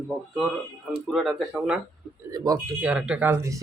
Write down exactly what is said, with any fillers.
ভক্তর আমি পুরোটা দেখাবো না, ভক্তকে আর একটা কাজ দিছি।